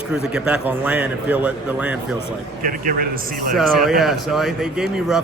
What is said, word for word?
cruise to get back on land and feel what the land feels like. Get get rid of the sea legs. So yeah, yeah so I, they gave me rough